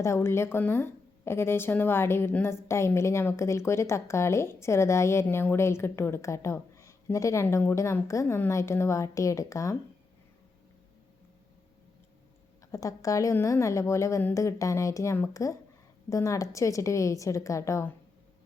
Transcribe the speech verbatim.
അത് ഉള്ളിയൊക്കെ ഒന്ന് ഏകദേശം ഒന്ന് വാടി വരുന്ന ടൈമിൽ നമുക്ക് ഇതിൽക്കൊരു തക്കാളി ചെറുതായി അരിഞ്ഞും കൂടി അതിലേക്ക് ഇട്ട് കൊടുക്കാം കേട്ടോ. എന്നിട്ട് രണ്ടും കൂടി നമുക്ക് നന്നായിട്ടൊന്ന് വാട്ടിയെടുക്കാം. അപ്പോൾ തക്കാളി ഒന്ന് നല്ലപോലെ വെന്ത് കിട്ടാനായിട്ട് നമുക്ക് ഇതൊന്ന് അടച്ചു വെച്ചിട്ട് വേവിച്ചെടുക്കാം കേട്ടോ.